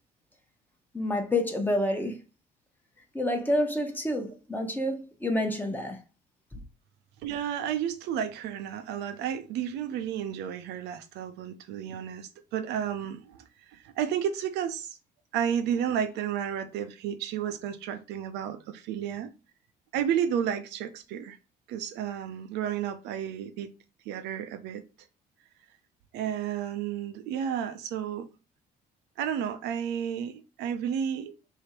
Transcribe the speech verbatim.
My pitch ability. You like Taylor Swift too, don't you? You mentioned that. Yeah, I used to like her na- a lot. I didn't really enjoy her last album, to be honest. But um, I think it's because I didn't like the narrative he, she was constructing about Ophelia. I really do like Shakespeare because um, growing up I did theater a bit, and yeah, so I don't know. I I really